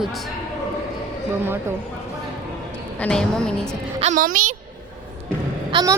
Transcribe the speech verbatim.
બહુ મોટો. અને મમ્મીની છે આ મમ્મી આ